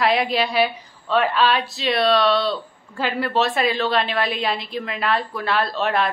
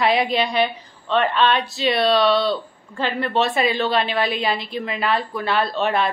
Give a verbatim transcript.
खाया गया है। और आज घर में बहुत सारे लोग आने वाले, यानी कि मृणाल, कुणाल और